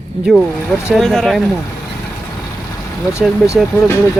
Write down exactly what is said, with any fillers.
જો વરસાદના ટાઈમમાં વરસાદ બરસાદ થોડો થોડો